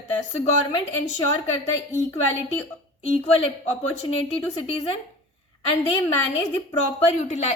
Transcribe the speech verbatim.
करता है. So government ensure करता है equality, equal opportunity to citizen, and they manage the proper